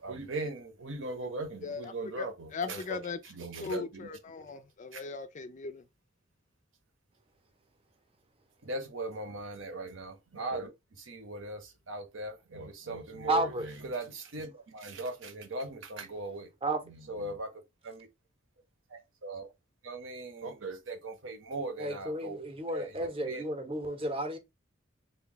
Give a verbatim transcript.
Uh, then we gonna go back and yeah, we gonna drop her. After got that food turned on of A R K mutant. That's where my mind at right now. Okay. I see what else out there. If oh, it's something more, because I still my endorsements. Endorsements don't go away. Alfred. So if I could, I mean, so you know what I mean. Okay. They're gonna pay more than. Hey, I Kareem, you want to S J? You want to move him to the audience?